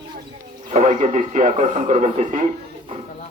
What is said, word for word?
সবাইকে দৃষ্টি আকর্ষণ করে বলতেছি